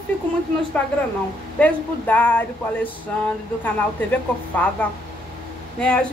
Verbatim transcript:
Não fico muito no Instagram, não. Beijo pro Dário, pro Alexandre, do canal T V Cofada. Né?